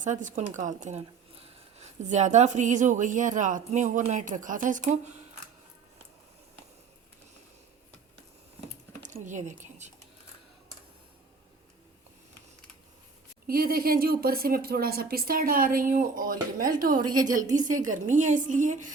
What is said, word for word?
साथ इसको निकालते ना, ज़्यादा फ्रीज़ हो गई है, रात में ओवरनाइट रखा था इसको। ये देखें जी, ये देखें जी, ऊपर से मैं थोड़ा सा पिस्ता डाल रही हूँ और ये मेल्ट हो रही है जल्दी से, गर्मी है इसलिए।